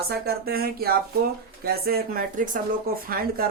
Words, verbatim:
आशा करते हैं कि आपको कैसे एक मैट्रिक्स हम लोग को फाइंड कर